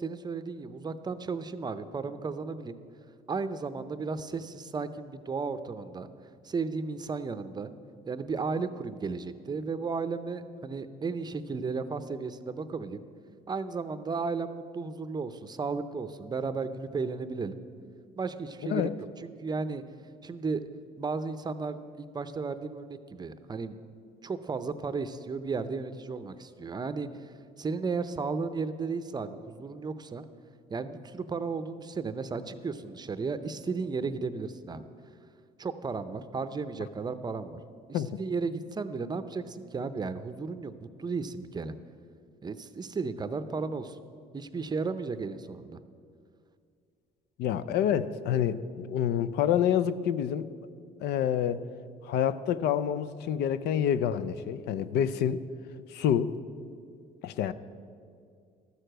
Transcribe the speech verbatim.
senin söylediğin gibi uzaktan çalışayım abi, paramı kazanabileyim. Aynı zamanda biraz sessiz, sakin bir doğa ortamında, sevdiğim insan yanında, yani bir aile kurayım gelecekte ve bu aileme hani en iyi şekilde refah seviyesinde bakabileyim. Aynı zamanda ailem mutlu, huzurlu olsun, sağlıklı olsun, beraber gülüp eğlenebilelim. Başka hiçbir şey gerek Evet. yok. Çünkü yani şimdi bazı insanlar ilk başta verdiğim örnek gibi hani çok fazla para istiyor, bir yerde yönetici olmak istiyor. Yani senin eğer sağlığın yerinde değilse abi, huzurun yoksa yani bir sürü para olduğunu düşünsene. Mesela çıkıyorsun dışarıya, istediğin yere gidebilirsin abi. Çok param var, harcayamayacak kadar param var. İstediğin yere gitsen bile ne yapacaksın ki abi, yani huzurun yok, mutlu değilsin bir kere. E, istediğin kadar paran olsun. Hiçbir işe yaramayacak elin sonunda. Ya evet hani ım, para ne yazık ki bizim eee, hayatta kalmamız için gereken yegane şey. Hani besin, su, işte